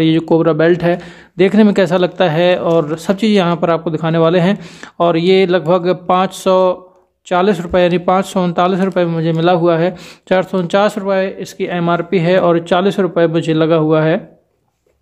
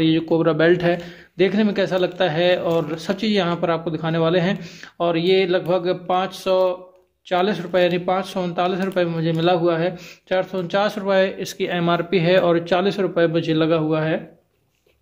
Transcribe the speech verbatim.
ये जो cobra belt है देखने में कैसा लगता है और सब चीज़ यहाँ पर आपको दिखाने वाले हैं। और ये लगभग पाँच सौ चालीस रुपये यानी पाँच सौ उनतालीस रुपये में मुझे मिला हुआ है। चार सौ उनचास रुपये इसकी एम आर पी है और चालीस रुपये मुझे लगा हुआ है।